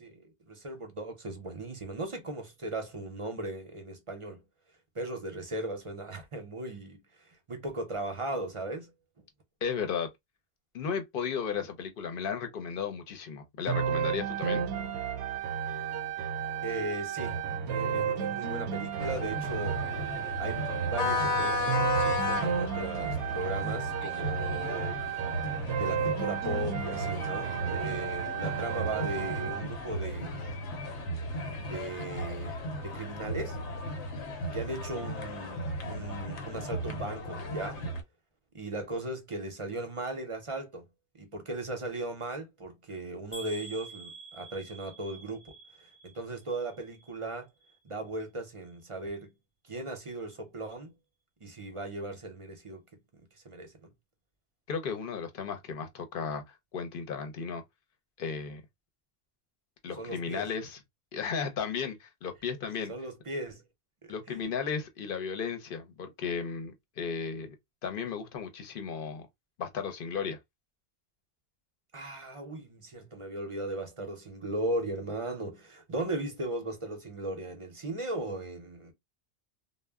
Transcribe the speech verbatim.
Eh, Reservoir Dogs es buenísima. No sé cómo será su nombre en español. Perros de reserva suena muy, muy poco trabajado, ¿sabes? Es verdad. No he podido ver esa película, me la han recomendado muchísimo. ¿Me la recomendarías tú también? Eh, sí, eh, es muy buena película. De hecho, hay varias referencias incluso en otros programas como de la cultura pop y así, ¿no? Eh, la trama va de un grupo de, de, de criminales que han hecho un, un- un asalto a un banco, ¿ya? Y la cosa es que les salió mal el asalto. ¿Y por qué les ha salido mal? Porque uno de ellos ha traicionado a todo el grupo. Entonces toda la película da vueltas en saber quién ha sido el soplón y si va a llevarse el merecido que, que se merece, ¿no? Creo que uno de los temas que más toca Quentin Tarantino, eh, los Son los pies. criminales, también, los pies también, Son los pies. los criminales y la violencia, porque mm, eh, también me gusta muchísimo Bastardo sin Gloria. Ah, uy, cierto, me había olvidado de Bastardo sin Gloria, hermano. ¿Dónde viste vos Bastardo sin Gloria? ¿En el cine o en...?